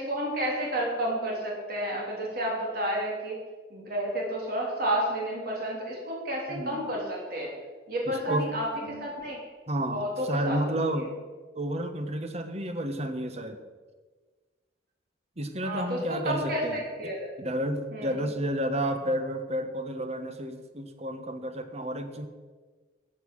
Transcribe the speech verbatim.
इसको हम कैसे कर कम कर सकते हैं? अगर जैसे आप बता रहे कि गए थे तो थोड़ा सांस लेने में परेशानी, तो इसको हम कैसे कम हम्म, कर सकते हैं? ये इसको, परेशानी आप ही के साथ नहीं, हाँ बहुतों के शायद साथ होती है। मतलब ओवरऑल कंट्री के साथ भी ये परेशानी है शायद। इसके लिए तो हाँ, तो हम क्या उसको कर कम सकते कैसे हैं, किया जाए? ज्यादा ज्यादा हम्म। से ज्यादा पेड़ पेड़ पौधे लगाने से इस- इसको हम कम कर सकते हैं। और एक चीज